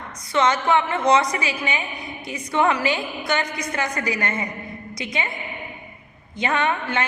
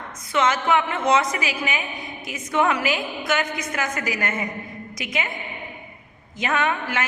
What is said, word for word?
स्वाद को आपने गौर से देखना है कि इसको हमने कर्व किस तरह से देना है। ठीक है, यहाँ लाइन